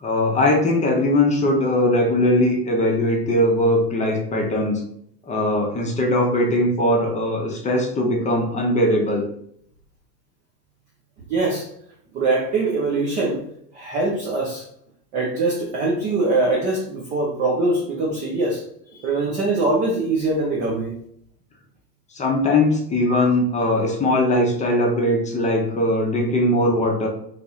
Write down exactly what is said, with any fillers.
Uh, I think everyone should uh, regularly evaluate their work-life patterns uh, instead of waiting for uh, stress to become unbearable. Yes, proactive evaluation helps us adjust, helps you uh, adjust before problems become serious. Prevention is always easier than recovery. Sometimes even uh, small lifestyle upgrades like uh, drinking more water